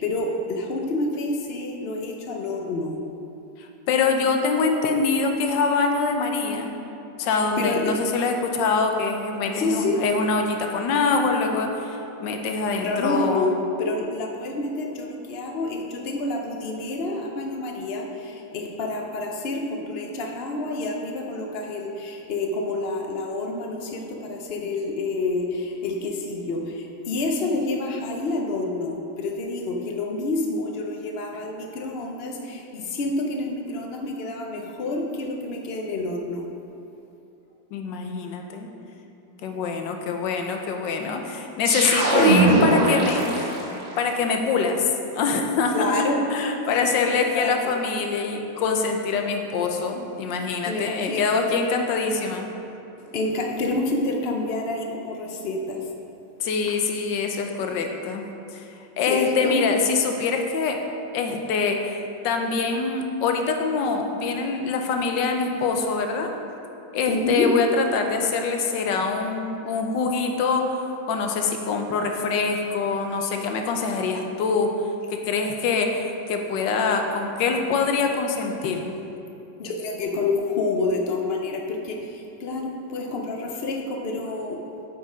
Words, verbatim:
pero las últimas veces lo he hecho al horno. Pero yo tengo entendido que es a baño de María. O sea, Pero, donde, no sé si lo has escuchado, que metes sí, sí. es una ollita con agua, luego metes adentro. No, pero la puedes meter. Yo lo que hago es, yo tengo la budinera a baño María, es para, para hacer, cuando tú le echas agua y arriba colocas el, eh, como la, la horma, ¿no es cierto?, para hacer el, eh, el quesillo. Y eso lo llevas ahí al horno. Pero te digo que lo mismo yo lo llevaba al microondas y siento que en el microondas me quedaba mejor que lo que me queda en el horno. Imagínate, qué bueno, qué bueno, qué bueno. Necesito ir para que me, para que me pulas, claro. Para hacerle aquí a la familia y consentir a mi esposo. Imagínate, sí. He quedado aquí encantadísima. Enca- tenemos que intercambiar ahí como recetas. Sí, sí, eso es correcto. Este, mira, si supieras que este, también ahorita como viene la familia de mi esposo, ¿verdad? Este, voy a tratar de hacerle será un, un juguito, o no sé si compro refresco, no sé, ¿qué me aconsejarías tú? ¿Qué crees que, que pueda, qué él podría consentir? Yo creo que con un jugo de todas maneras, porque claro, puedes comprar refresco, pero